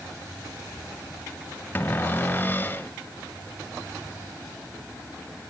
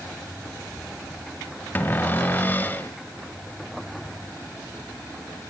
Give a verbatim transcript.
(no speech)